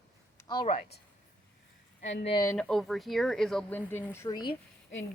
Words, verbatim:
All right. And then over here is a linden tree. And